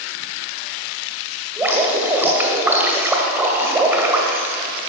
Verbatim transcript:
(no speech)